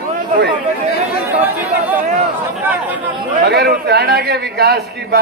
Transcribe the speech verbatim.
मगर उठाना के विकास की बात